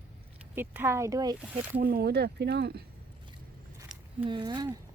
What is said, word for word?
ปิดท้ายด้วยเห็ดหูหนูเด้อพี่น้องหืม